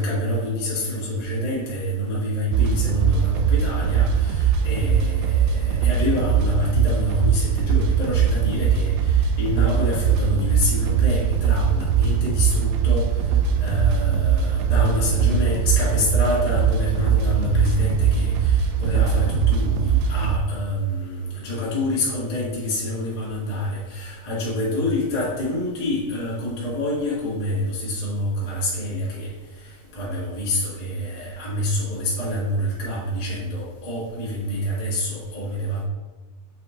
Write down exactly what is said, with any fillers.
Il campionato disastroso precedente non aveva i pesi se non la Coppa Italia e, e aveva una partita ogni sette giorni, però c'è da dire che il Napoli ha affrontato diversi problemi tra un ambiente distrutto eh, da una stagione scapestrata governata dal presidente che voleva fare tutto lui, a um, giocatori scontenti che se ne volevano andare, a giocatori trattenuti eh, contro voglia come lo stesso Kvaratskhelia, che poi abbiamo visto che eh, ha messo con le spalle al muro il club dicendo o mi vendete adesso o me ne vado.